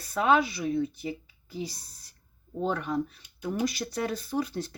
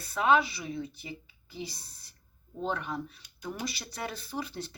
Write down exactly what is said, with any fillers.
висаджують якийсь орган, тому що це ресурсність.